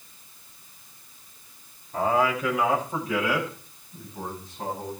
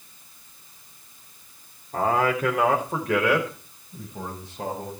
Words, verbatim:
I cannot forget it before the song